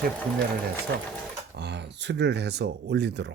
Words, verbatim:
구매를 해서 아, 수리를 해서 올리도록